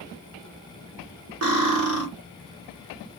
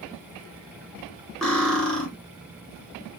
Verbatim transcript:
(no speech)